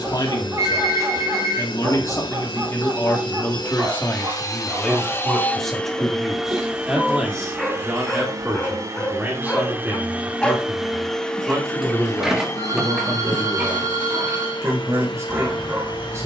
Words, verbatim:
finding himself and learning something of the inner art of military science that he was later to put to such good use. At length, John F. Pershing, a grandson of Daniel, the first engineer, went to the Blue Ridge to work on the new lines. Jim Burns did